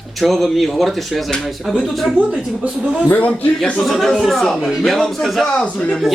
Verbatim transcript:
Чого ви мені говорите, що я займаюся корупцією? А ви тут працюєте, ви посудовому? Ми вам тільки що заказали. Ми вам сказали.